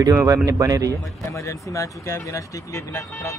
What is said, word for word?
Video में भाई मैंने बने रही है। इमरजेंसी में आ चुके हैं बिना स्टिक लिए बिना कपड़ा